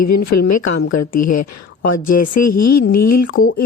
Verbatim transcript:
heroine film में काम करती है और जैसे ही नील को